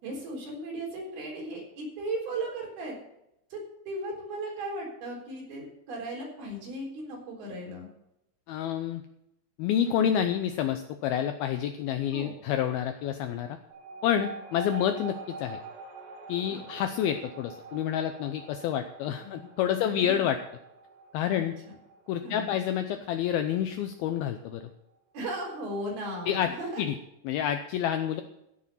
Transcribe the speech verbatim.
हे सोशल मीडियाचे ट्रेंड हे इथेही फॉलो करतायत. तर तेव्हा तुम्हाला काय वाटतं, की ते करायला पाहिजे की नको करायला? अं, मी कोणी नाही मी समजतो करायला पाहिजे की नाही हे हो. ठरवणारा किंवा सांगणारा. पण माझं मत नक्कीच आहे, की हां. हसू येतं थोडंसं. तुम्ही म्हणालात ना, की कसं वाटतं? थोडंसं वियर्ड वाटतं. कारण अच्छा. कुर्त्या हं. पायजामाच्या खाली रनिंग शूज कोण घालतं बरं? हो ना. ती आजची पिढी म्हणजे आजची लहान मुलं